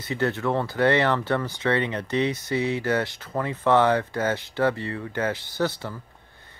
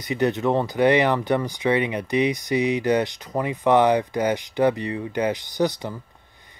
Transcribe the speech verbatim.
D C Digital, and today I'm demonstrating a D C twenty-five W system